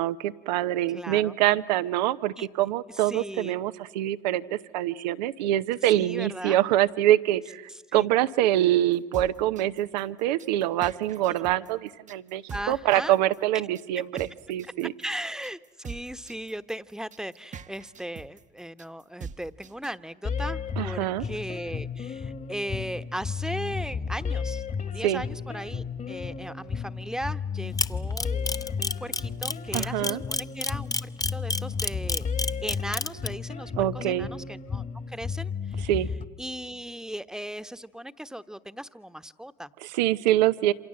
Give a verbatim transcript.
Oh, qué padre. Me Claro. encanta, ¿no? Porque Y como todos sí. tenemos así diferentes tradiciones, y es desde el Sí, inicio, ¿verdad? así de que Sí. compras el puerco meses antes y lo vas engordando, dicen en México, para Ajá. comértelo en diciembre. Sí, sí. Sí, sí, yo te fíjate, este, eh, no, eh, te tengo una anécdota Ajá. porque, eh, hace años, diez Sí. años por ahí, eh, eh, a mi familia llegó un un puerquito que era se Ajá. supone que era un puerquito de estos de enanos, le dicen los puercos Okey. enanos que no no crecen, Sí. y, eh, se supone que se lo lo tengas como mascota. Sí, sí los lle